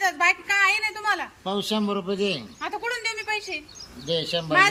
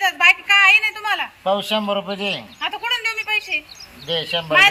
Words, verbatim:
बाकी काय नाही तुम्हाला पाऊस शंभर रुपये दे. आता कुठून देऊ मी पैसे? दे शंभर.